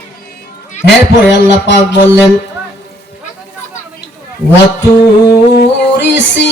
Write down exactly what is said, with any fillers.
এরপরে আল্লাহ পাক বললেন ওয়াতুরিসি